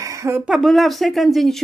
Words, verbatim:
Побыла в секонде, ничего